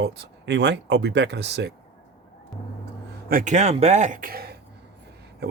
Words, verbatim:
Anyway, I'll be back in a sec. Okay, I'm back.